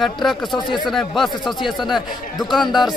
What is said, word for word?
truck association है, बस association है, दुकानदार